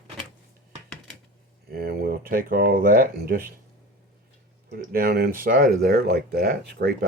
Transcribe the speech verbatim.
And we'll take all that and just put it down inside of there like that. Scrape out